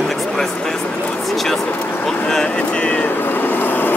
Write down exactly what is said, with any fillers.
экспресс-тест. Вот сейчас он, эти